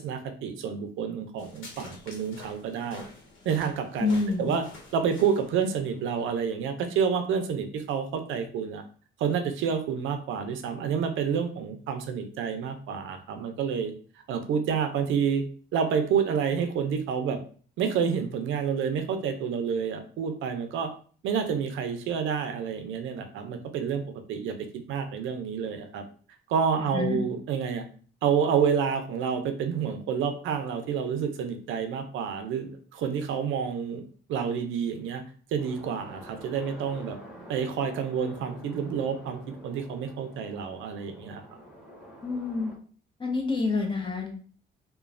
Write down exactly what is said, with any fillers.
ศนคติส่วนบุคคลของฝั่งคนนู้นเขาก็ได้ในทางกลับกันแต่ว่าเราไปพูดกับเพื่อนสนิทเราอะไรอย่างเงี้ยก็เชื่อว่าเพื่อนสนิทที่เขาเข้าใจคุณอ่ะเขาน่าจะเชื่อคุณมากกว่าด้วยซ้ำอันนี้มันเป็นเรื่องของความสนิทใจมากกว่าครับมันก็เลยเอ่อพูดยากบางทีเราไปพูดอะไรให้คนที่เขาแบบไม่เคยเห็นผลงานเราเลยไม่เข้าใจตัวเราเลยอะพูดไปมันก็ไม่น่าจะมีใครเชื่อได้อะไรอย่างเงี้ยเนี่ยแหละครับมันก็เป็นเรื่องปกติอย่าไปคิดมากในเรื่องนี้เลยอะครับก็เอาอืมยังไงอะเอาเอาเวลาของเราไปเป็นห่วงคนรอบข้างเราที่เรารู้สึกสนิทใจมากกว่าหรือคนที่เขามองเราดีๆอย่างเงี้ยจะดีกว่าอะครับจะได้ไม่ต้องแบบไปคอยกังวลความคิดลบๆความคิดคนที่เขาไม่เข้าใจเราอะไรอย่างเงี้ยครับอืมอันนี้ดีเลยนะคะ